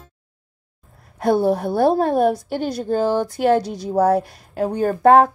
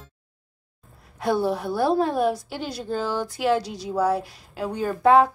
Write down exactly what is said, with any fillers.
Hello, hello, my loves. It is your girl, T I G G Y, and we are back